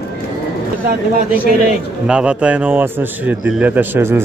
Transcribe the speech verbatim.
Navbatdagi Novosel Diliyada o'zimiz